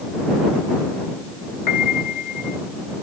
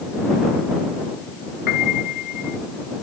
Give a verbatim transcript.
(no speech)